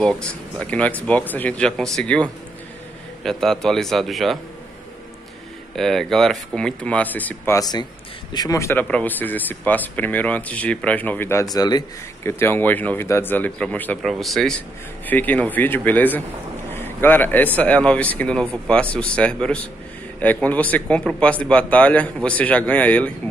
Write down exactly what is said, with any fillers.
Xbox. Aqui no Xbox a gente já conseguiu, já tá atualizado já. É, galera, ficou muito massa esse passe, hein? Deixa eu mostrar pra vocês esse passe primeiro antes de ir para as novidades ali, que eu tenho algumas novidades ali pra mostrar pra vocês. Fiquem no vídeo, beleza? Galera, essa é a nova skin do novo passe, o Cerberus. É, quando você compra o passe de batalha, você já ganha ele.